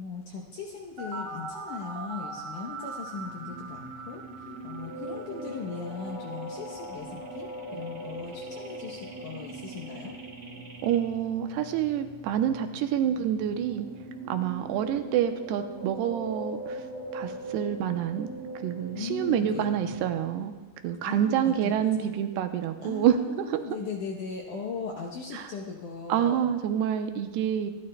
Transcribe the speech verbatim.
어, 자취생들 많잖아요. 요즘에 혼자 사시는 분들도 많고 어, 그런 분들을 위한 좀 실습 레시피 이런 거 추천해 주실 거 있으신가요? 어 사실 많은 자취생분들이 아마 어릴 때부터 먹어 봤을 만한 그 쉬운 음 메뉴가 하나 네. 있어요. 그 아 간장 어떤 계란 거죠? 비빔밥이라고. 아 네네네네. 어 아주 쉽죠 아 그거. 정말 이게